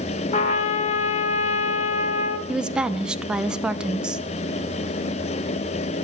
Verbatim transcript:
He was banished by the Spartans.